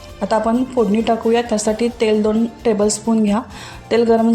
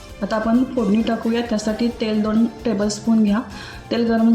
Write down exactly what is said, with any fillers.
आता आपण फोडणी टाकूया. त्यासाठी तेल दोन टेबलस्पून घ्या. तेल गरम